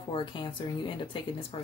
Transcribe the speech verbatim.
for a Cancer and you end up taking this person